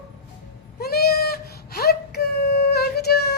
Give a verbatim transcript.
Ano ya? Hakkı. Arkadaşlar.